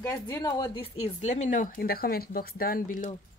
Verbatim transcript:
Guys, do you know what this is? Let me know in the comment box down below.